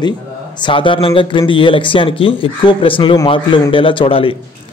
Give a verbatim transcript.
సాధారణంగా క్రింది ఏ లక్ష్యానికి ఎక్కువ ప్రశ్నలు మార్కులు ఉండేలా చూడాలి?